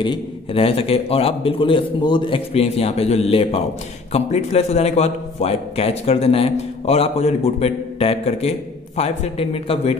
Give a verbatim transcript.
रह सके और आप बिल्कुल स्मूथ एक्सपीरियंस यहाँ पे जो ले पाओ। कंप्लीट फ्लैश हो जाने के बाद वाइप कैच कर देना है और आपको जो रिबूट पे टैप करके फाइव से टेन मिनट का वेट